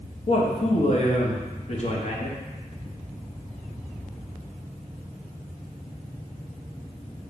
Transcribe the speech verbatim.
What fool I am, rejoined Magnet.